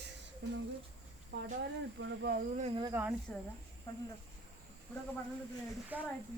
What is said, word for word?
നമുക്ക് പടവലം ഇപ്പോൾ അപ്പോൾ അതുകൊണ്ട് നിങ്ങളെ കാണിച്ചു തരാം. കണ്ടല്ലോ ഇവിടെയൊക്കെ പടവലം എടുക്കാറായിട്ട്